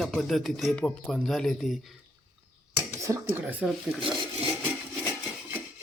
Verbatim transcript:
त्या पद्धतीत हे पॉपकॉर्न झाले ते. सरक तिकडं सरक तिकडं